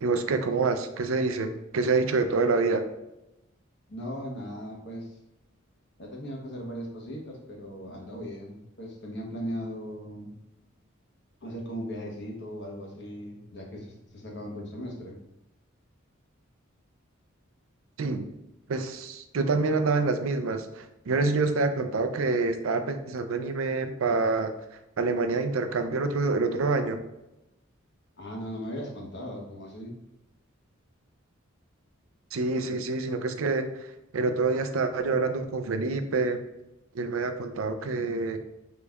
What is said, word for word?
¿Y vos qué, cómo vas? ¿Qué se dice? ¿Qué se ha dicho de toda la vida? No, nada, pues he tenido que hacer varias cositas, pero ando bien. Pues tenía planeado hacer como un viajecito o algo así, ya que se, se está acabando el semestre. Sí, pues yo también andaba en las mismas. Yo en eso yo te había contado que estaba pensando en irme para Alemania de intercambio el otro, el otro año. Ah, no, no me habías contado, ¿cómo así? Sí, sí, sí, sino que es que el otro día estaba yo hablando con Felipe y él me había contado que,